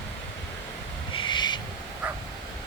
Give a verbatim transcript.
(no speech)